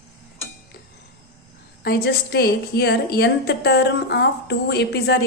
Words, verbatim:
I just take here nth term of two episodes